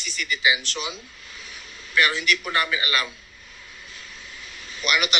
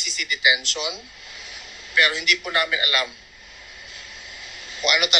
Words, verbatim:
I C C detention, pero hindi po namin alam kung ano talaga